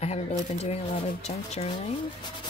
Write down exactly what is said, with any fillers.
I haven't really been doing a lot of junk journaling.